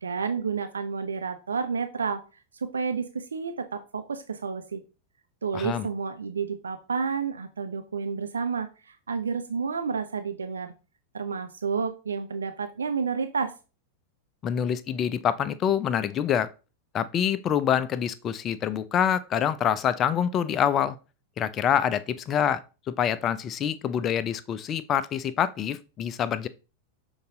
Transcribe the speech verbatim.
Dan gunakan moderator netral supaya diskusi tetap fokus ke solusi. Tulis Paham. semua ide di papan atau dokumen bersama agar semua merasa didengar, termasuk yang pendapatnya minoritas. Menulis ide di papan itu menarik juga. Tapi perubahan ke diskusi terbuka kadang terasa canggung tuh di awal. Kira-kira ada tips nggak supaya transisi ke budaya diskusi partisipatif bisa berjalan?